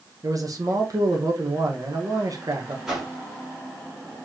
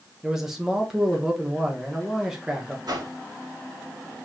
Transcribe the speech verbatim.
There was a small pool of open water, and a longish crack up there.